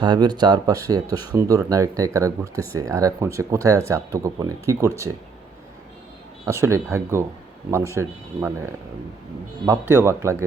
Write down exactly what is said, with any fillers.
সাহেবের চারপাশে এত সুন্দর নায়ক নায়িকারা ঘুরতেছে, আর এখন সে কোথায় আছে আত্মগোপনে কী করছে? আসলে ভাগ্য মানুষের মানে ভাবতেও অবাক লাগে।